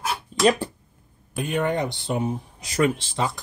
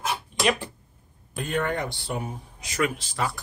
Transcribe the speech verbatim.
Yep, here I have some shrimp stock.